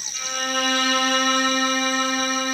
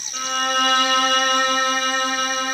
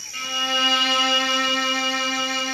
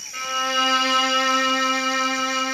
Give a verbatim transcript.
(no speech)